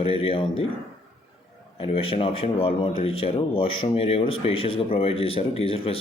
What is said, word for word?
Area ఉంది. And western option wall mounted ఇచ్చారు. Washroom area కూడా స్పేషియస్గా ప్రొవైడ్ చేశారు. గీజర్